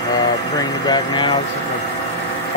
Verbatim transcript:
Uh, bringing it back now. This is my